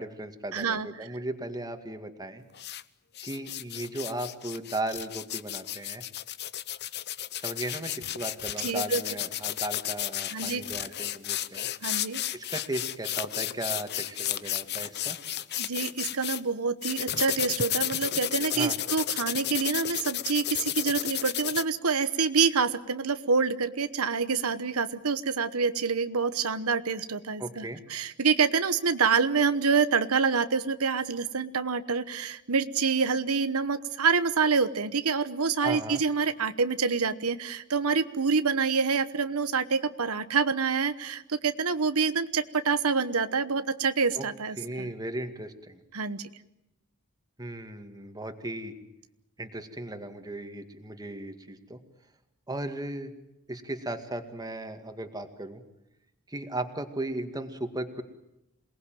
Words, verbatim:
Difference पैदा कर हाँ, देता है। मुझे पहले आप ये बताएँ कि ये जो आप दाल-रोटी बनाते हैं, समझिए ना मैं किसकी बात कर रहा हूँ? दाल खीर में हाँ, दाल का हाँ जी, पानी जो आप जो देते हैं, हाँ जी। इसका टेस्ट कैसा होता है? क्या टेक्सचर वगैरह होता है इसका? जी, इसका ना बहुत ही अच्छा टेस्ट होता है, मतलब कहते हैं ना कि हाँ, इसको खाने के लिए ना हमें सब्ज़ी किसी की ज़रूरत नहीं पड़ती, मतलब इसको ऐसे भी खा सकते हैं, मतलब फ़ोल्ड करके चाय के साथ भी खा सकते हैं, उसके साथ भी अच्छी लगेगी, बहुत शानदार टेस्ट होता है इसका। ओके। क्योंकि कहते हैं ना उसमें दाल में हम जो है तड़का लगाते हैं, उसमें प्याज़, लहसुन, टमाटर, मिर्ची, हल्दी, नमक सारे मसाले होते हैं, ठीक है? और वो हाँ, सारी हाँ। चीज़ें हमारे आटे में चली जाती हैं, तो हमारी पूरी बनाई है या फिर हमने उस आटे का पराठा बनाया है, तो कहते हैं ना वो भी एकदम चटपटा-सा बन जाता है, बहुत अच्छा टेस्ट आता है ओके, उसका। Very interesting. हाँ जी। हुँ, बहुत ही इंटरेस्टिंग लगा मुझे ये ची मुझे ये चीज़ तो। और इसके साथ-साथ मैं अगर बात करूँ कि आपका कोई एकदम सुपर क्विक